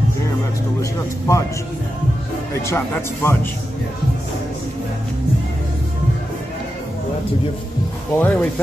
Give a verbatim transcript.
Damn, that's delicious. That's fudge. Hey, Chop, that's fudge. Well, that's a gift. Well, anyway,